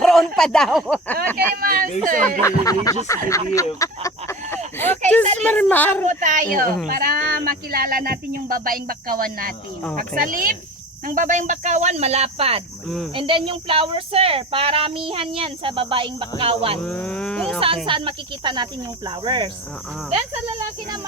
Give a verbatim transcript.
Prone pa daw. Okay, ma'am, sir. Just believe. Okay, sa lips po tayo para makilala natin yung babaeng bakawan natin. Okay. Pag sa lips ng babaeng bakawan, malapad. Mm. And then yung flower, sir, paramihan yan sa babaeng bakawan. Mm, Kung okay. saan-saan makikita natin yung flowers. Uh -uh. Then sa lalaki naman,